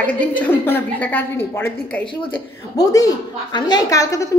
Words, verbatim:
আগের দিন চন্দনা বিশাখা আসেনি, পরের দিন এসে বলছে বৌদি আমি এই কালকে তো